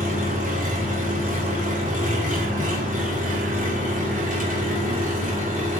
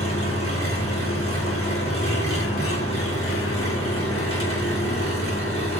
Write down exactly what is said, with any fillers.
(no speech)